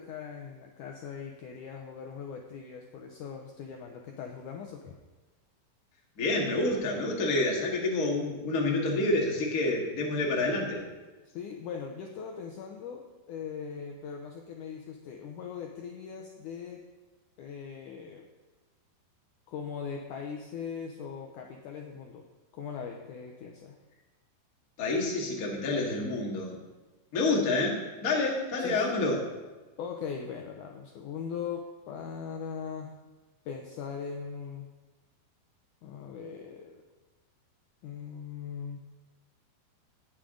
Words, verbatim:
Acá en la casa y quería jugar un juego de trivias, por eso estoy llamando. ¿Qué tal? ¿Jugamos o qué? Bien, me gusta, me gusta la idea. Ya que tengo un- unos minutos libres, así que démosle para adelante. Sí, bueno, yo estaba pensando, eh, pero no sé qué me dice usted. Un juego de trivias de eh, como de países o capitales del mundo. ¿Cómo la ve? ¿Qué piensa? Países y capitales del mundo. Me gusta, ¿eh? Dale, dale, Sí. hagámoslo. Ok, bueno, dame un segundo para pensar en... A ver. mm,